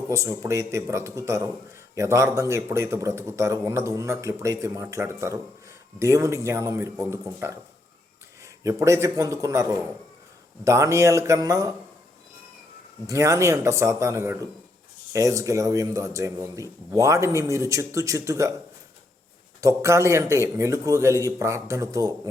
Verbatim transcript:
కోసం ఎప్పుడైతే బ్రతుకుతారో, యథార్థంగా ఎప్పుడైతే బ్రతుకుతారో, ఉన్నది ఉన్నట్లు ఎప్పుడైతే మాట్లాడతారో దేవుని జ్ఞానం మీరు పొందుకుంటారు. ఎప్పుడైతే పొందుకున్నారో దానియేలు కన్నా జ్ఞాని అంట సాతానుగాడు, యెహెజ్కేలు ఇరవై ఎనిమిదో అధ్యాయంలో ఉంది. వాడిని మీరు చిత్తు చిత్తుగా తొక్కాలి అంటే మెలకువ కలిగి ప్రార్థనతో